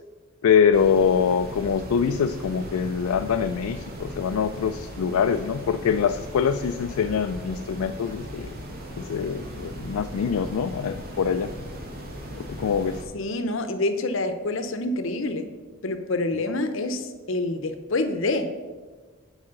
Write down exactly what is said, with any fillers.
pero como tú dices, como que andan en México, se van a otros lugares, ¿no? Porque en las escuelas sí se enseñan instrumentos desde, desde más niños, ¿no? Eh, Por allá. ¿Tú cómo ves? Sí, ¿no? Y de hecho las escuelas son increíbles, pero el problema es el después de.